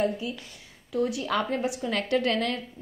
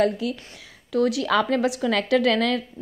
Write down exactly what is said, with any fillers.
कल की। तो जी आपने बस कनेक्टेड रहना है